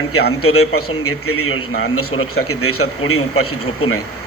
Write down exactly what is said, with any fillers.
कारण की अंत्योदयपासून घेतलेली योजना अन्न सुरक्षा की देशात कोणी उपाशी झोपू नये